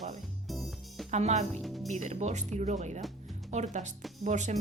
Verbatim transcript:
gabe. Hamabi bider bost, hirurogei da. Hortaz, bost